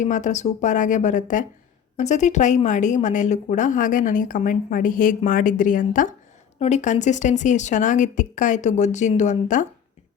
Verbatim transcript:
ಮಾತ್ರ ಸೂಪರಾಗೇ ಬರುತ್ತೆ. ಒಂದ್ಸತಿ ಟ್ರೈ ಮಾಡಿ ಮನೆಯಲ್ಲೂ ಕೂಡ, ಹಾಗೆ ನನಗೆ ಕಮೆಂಟ್ ಮಾಡಿ ಹೇಗೆ ಮಾಡಿದ್ರಿ ಅಂತ. ನೋಡಿ ಕನ್ಸಿಸ್ಟೆನ್ಸಿ ಎಷ್ಟು ಚೆನ್ನಾಗಿ ತಿಕ್ಕಾಯಿತು ಗೊಜ್ಜಿಂದು ಅಂತ.